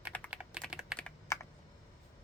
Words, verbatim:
(no speech)